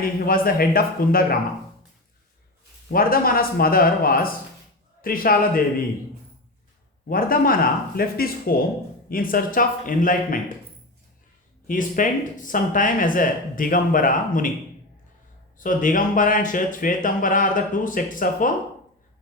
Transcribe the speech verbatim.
he was the head of Kundagrama. Vardhamana's mother was Trishala Devi. Vardhamana left his home in search of enlightenment. He spent some time as a Digambara Muni. So Digambara and Shvetambara are the two sects of